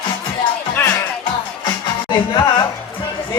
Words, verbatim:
เต็มนะครับ